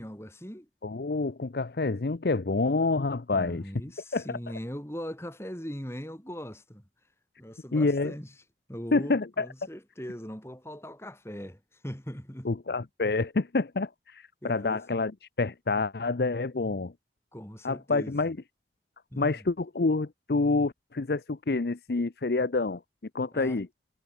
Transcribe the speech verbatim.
algo assim? Ô, com cafezinho que é bom, rapaz. Aí sim, eu gosto cafezinho, hein? Eu gosto. Gosto E é bastante. Oh, com certeza, não pode faltar o café. o café E para dar você, aquela despertada, é bom. com Rapaz, certeza. mas, mas Hum. tu, cur- tu fizesse o que nesse feriadão? Me conta Ah, aí.